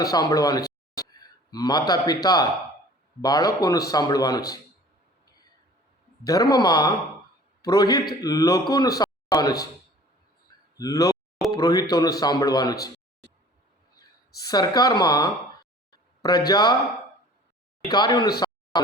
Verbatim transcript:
સાંભળવાનું છે, માતા પિતા બાળકોનું સાંભળવાનું છે, ધર્મમાં પુરોહિત લોકોનું સાંભળવાનું છે, લોકો પુરોહિતોનું સાંભળવાનું છે, સરકારમાં પ્રજા અધિકારીઓનું